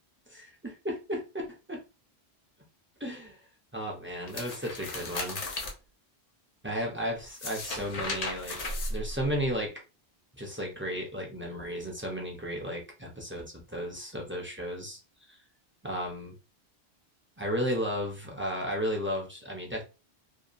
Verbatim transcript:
Oh man, that was such a good one. I have I have I have so many like there's so many like just like great like memories and so many great like episodes of those of those shows. Um, I really love uh, I really loved I mean def